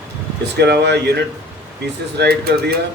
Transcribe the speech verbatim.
इसके अलावा unit pieces right कर दिया,